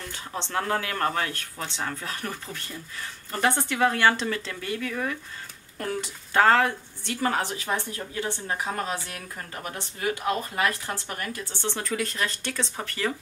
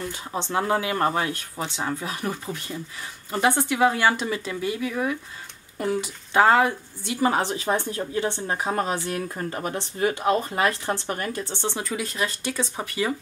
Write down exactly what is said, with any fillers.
und auseinandernehmen, aber ich wollte es ja einfach nur probieren. Und das ist die Variante mit dem Babyöl. Und da sieht man, also ich weiß nicht, ob ihr das in der Kamera sehen könnt, aber das wird auch leicht transparent. Jetzt ist das natürlich recht dickes Papier.